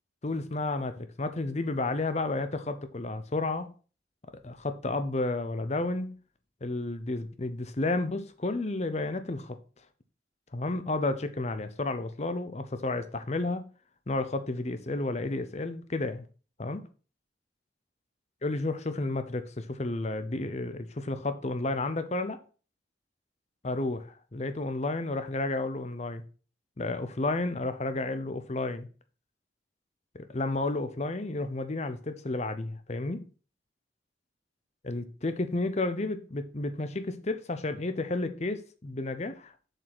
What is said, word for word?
تول اسمها ماتريكس. ماتريكس دي بيبقى عليها بقى بيانات الخط كلها: سرعة، خط اب ولا داون، الديس- الدسلام، بص كل بيانات الخط. تمام، اقدر اتشيك من عليها السرعة اللي واصله له، اقصى سرعة يستحملها، نوع الخط في دي اس ال ولا اي دي اس ال كده يعني. تمام. يقول لي شوف شوف الماتريكس، شوف ال دي شوف الخط اونلاين عندك ولا لا. اروح لقيته اونلاين وراح راجع اقول له اونلاين. ده اوفلاين اروح راجع اقول له اوفلاين. لما اقول له اوفلاين يروح موديني على الستبس اللي بعديها. فاهمني؟ التيكت ميكر دي بت بت بتمشيك ستيبس عشان ايه؟ تحل الكيس بنجاح